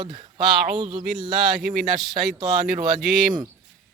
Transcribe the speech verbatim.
ফাআউযু বিল্লাহি মিনাশ শাইতানির রাজীম